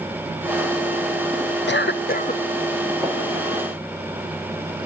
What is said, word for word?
(no speech)